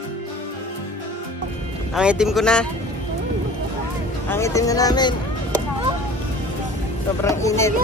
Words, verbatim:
Ang itim ko na. Ang itim na namin. Sobrang init.